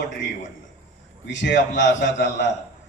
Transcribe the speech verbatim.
म्हटलं विषय आपला असा चालला